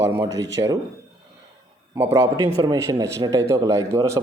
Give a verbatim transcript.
Format ఇచ్చారు. మా property information నచ్చినట్టయితే ఒక లైక్ ద్వారా